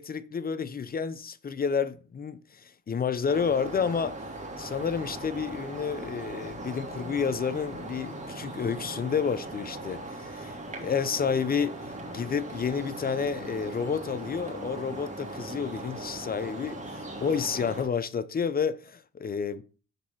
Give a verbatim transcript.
elektrikli böyle yürüyen süpürgelerin imajları vardı ama sanırım işte bir ünlü e, bilim kurgu yazarının bir küçük öyküsünde başlıyor işte. Ev sahibi gidip yeni bir tane e, robot alıyor. O robot da kızıyor, bilinç sahibi. O isyanı başlatıyor ve e,